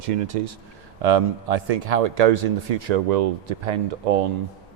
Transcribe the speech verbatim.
opportunities. Um, I think how it goes in the future will depend on